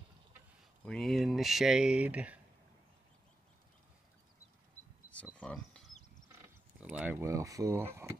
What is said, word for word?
We in the shade. So fun. The live well full.